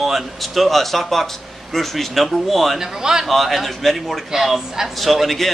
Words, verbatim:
On sto uh, Stockbox Groceries number one. Number one. Uh, and oh. there's many more to come. Yes, absolutely. So, and again,